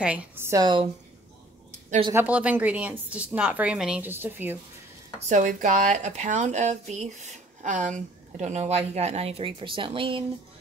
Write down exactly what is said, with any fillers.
Okay, so there's a couple of ingredients, just not very many, just a few. So we've got a pound of beef. Um, I don't know why he got ninety-three percent lean.